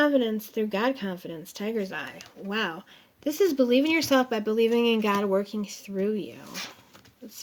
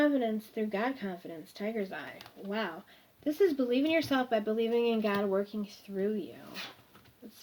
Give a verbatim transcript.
Confidence through God confidence. Tiger's eye. Wow. This is believe in yourself by believing in God working through you.